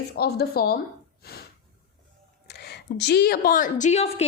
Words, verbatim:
of the form g upon g of k